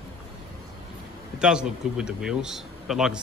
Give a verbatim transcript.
It does look good with the wheels, but like I said,